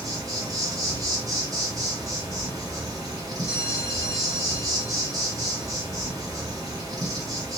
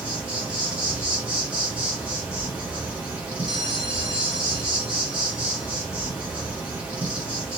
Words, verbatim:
(no speech)